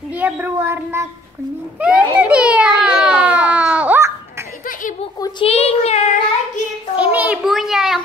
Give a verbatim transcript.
Dia berwarna kuning. Itu dia. Oh, itu ibu kucingnya. Ini ibunya yang